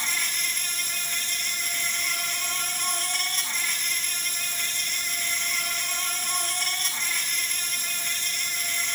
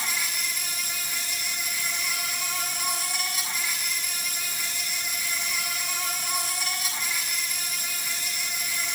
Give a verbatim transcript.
(no speech)